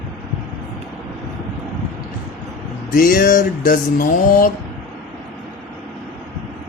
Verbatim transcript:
There does not